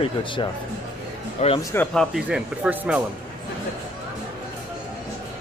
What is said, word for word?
Very good, chef. All right, I'm just gonna pop these in, but first smell them.